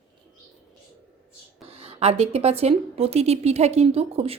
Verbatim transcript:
আর দেখতে পাচ্ছেন প্রতিটি পিঠা কিন্তু খুব